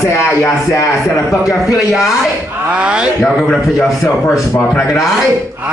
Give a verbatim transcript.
Say I, y'all say I. Say the fuck y'all feeling, y'all? Alright? Y'all give it up for yourself first of all. Can I get alright?